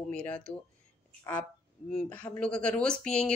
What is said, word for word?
मेरा तो आप हम लोग अगर रोज़ पियेंगे